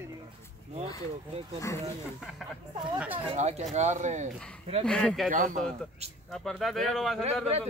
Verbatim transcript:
No, pero ¿qué cuántos años? Ah, que agarre. Aparte, ya lo vas a dar.